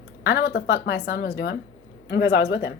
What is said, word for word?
I know what the fuck my son was doing because I was with him.